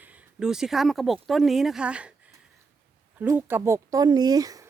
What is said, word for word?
ดูสิคะมากระบอกต้นนี้นะคะลูกกระบอกต้นนี้